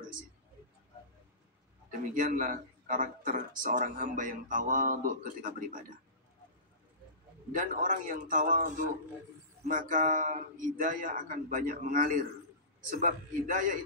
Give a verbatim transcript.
Demikianlah karakter seorang hamba yang tawadhu ketika beribadah. Dan orang yang tawadhu, maka hidayah akan banyak mengalir. Sebab hidayah